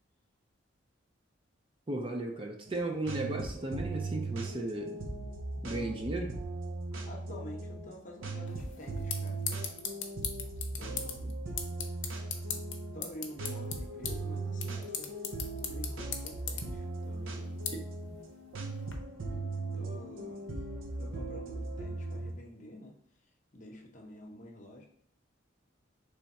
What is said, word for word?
Pô, valeu, cara. Tu tem algum negócio também, assim, que você ganha dinheiro? Atualmente eu tô fazendo nada de tênis, cara. Tô, tô abrindo uma nova empresa, mas assim, por enquanto eu tô, tô comprando tênis pra revender, né? Deixo também algumas lojas.